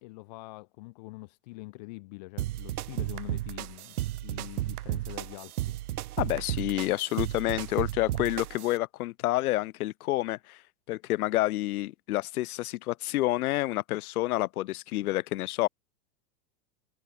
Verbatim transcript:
e lo fa comunque con uno stile incredibile, cioè lo stile secondo me ti, ti differenzia dagli altri. Vabbè sì, assolutamente, oltre a quello che vuoi raccontare anche il come, perché magari la stessa situazione una persona la può descrivere, che ne so,